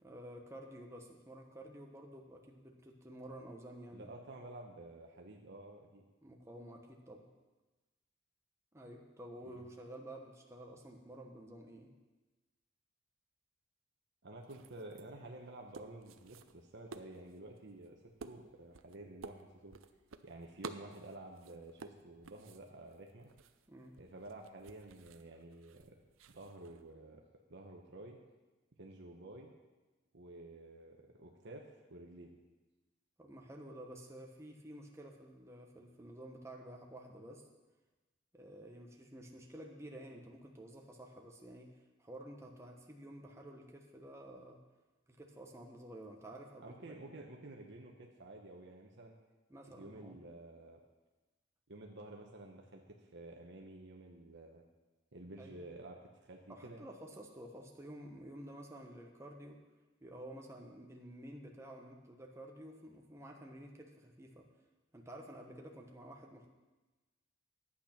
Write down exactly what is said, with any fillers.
آه كارديو بس بتتمرن كارديو برضه اكيد بتتمرن اوزان يعني. لا طبعا بلعب حديد اه اكيد. مقاومة اكيد طبعا. ايوه طب وشغال بقى بتشتغل اصلا بتتمرن بنظام ايه؟ انا كنت يعني انا حاليا بلعب برامج ليفت بس انا تقريبا يعني دلوقتي سبته حاليا من واحد يعني في يوم واحد العب شيست وظهر لا رخمه فبلعب حاليا يعني ظهر وظهر وتراي بنج وباي وكتاف ورجلين. طب ما حلو ده بس في في مشكله في في النظام بتاعك ده حاجه واحده بس هي مش مش مشكله كبيره يعني انت ممكن توظفها صح بس يعني حوار انت هتسيب يوم بحاله للكتف ده الكتف اصلا عضله صغيره انت عارف ممكن ممكن ممكن الرجلين والكتف عادي او يعني مثلا مثلا يوم يوم الظهر مثلا دخل كتف امامي يوم البنج العب كتف خلفي كده حتى لو خصصت خصصت يوم يوم ده مثلا للكارديو يبقى هو مثلا المين بتاعه ان انت ده كارديو ومعاه تمرين كتف خفيفه. انت عارف انا قبل كده كنت مع واحد